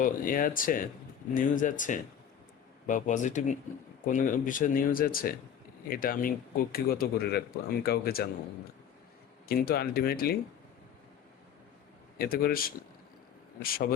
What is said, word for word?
এ আছে, নিউজ আছে বা পজিটিভ কোনো বিষয় নিউজ আছে, এটা আমি কক্ষিগত করে রাখবো, আমি কাউকে জানাবো না। কিন্তু আলটিমেটলি এতে করে সবাই